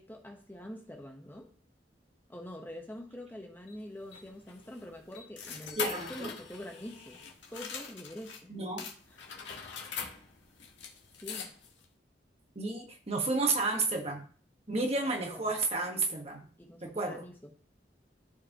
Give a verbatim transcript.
hacia Ámsterdam, ¿no? O no, regresamos creo que a Alemania y luego nos íbamos a Ámsterdam, pero me acuerdo que en el viaje nos tocó granizo. Fue buen regreso. No. Sí. Y nos fuimos a Ámsterdam. Miriam manejó hasta Ámsterdam, recuerdo. Granizo.